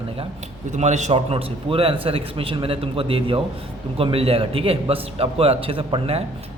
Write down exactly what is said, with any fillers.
बनेगा। ये तुम्हारे शॉर्ट नोट्स है, पूरा आंसर एक्सप्लेनेशन मैंने तुमको दे दिया हो, तुमको मिल जाएगा, ठीक है। बस आपको अच्छे से पढ़ना है,